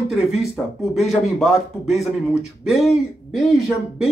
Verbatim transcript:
Entrevista pro Benjamin Bach, pro Benjamin Múcio. Bem, Benjamin...